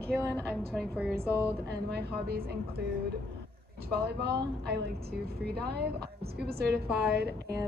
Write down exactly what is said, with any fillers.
Kaylin, I'm twenty-four years old, and my hobbies include beach volleyball. I like to free dive. I'm scuba certified, and